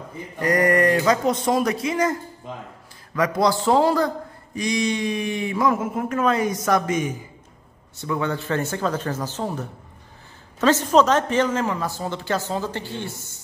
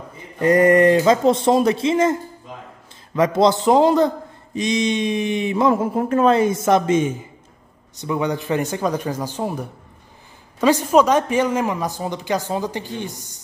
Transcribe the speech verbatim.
É, vai pôr sonda aqui, né? Vai. Vai pôr a sonda e... Mano, como, como que não vai saber se vai dar diferença? Será que vai dar diferença na sonda? Também se for dar é pelo, né, mano? Na sonda, porque a sonda tem que...